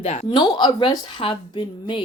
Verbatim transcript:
that no arrests have been made